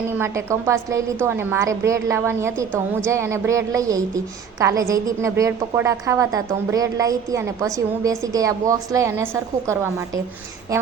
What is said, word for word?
એની માટે કંપાસ લઈ લીધો અને મારે બ્રેડ લાવવાની હતી તો હું જઈ અને બ્રેડ લઈ આવી હતી. કાલે જયદીપને બ્રેડ પકોડા ખાવા હતા તો હું બ્રેડ લાવી હતી અને પછી હું બેસી ગઈ આ બોક્સ લઈ અને સરખું કરવા માટે.